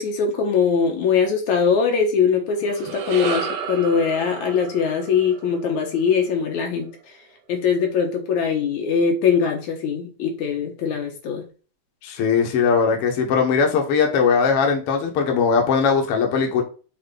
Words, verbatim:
sí son como muy asustadores y uno pues se asusta cuando, los- cuando ve a, a la ciudad así como tan vacía y se muere la gente. Entonces de pronto por ahí eh, te enganchas y, y te, te la ves toda. Sí, sí, la verdad que sí. Pero mira, Sofía, te voy a dejar entonces porque me voy a poner a buscar la película.